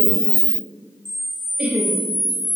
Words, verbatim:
(no speech)